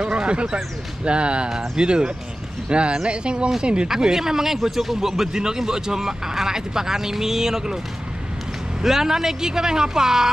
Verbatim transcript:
Lah, gitu. Nah, nek sing wong sing duwe duit. Aku iki memang yang bojoku mbok bendino ki mbok aja anake dipakani mi ngono ki lho. Lah nane iki kowe ngapa?